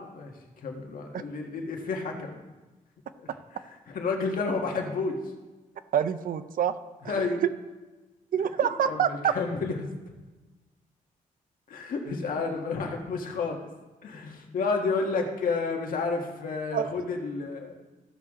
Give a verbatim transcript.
ماشي كمل الإفيه حكم. الراجل ده أنا ما بحبوش. هاني فود صح؟ أيوه. كمل كمل. مش عارف ما بحبوش خالص. يقعد يقول لك مش عارف خد ال